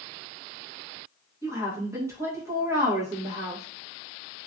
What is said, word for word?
You haven't been twenty-four hours in the house.